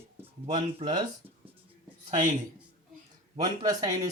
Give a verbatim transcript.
one plus sign A one plus sign A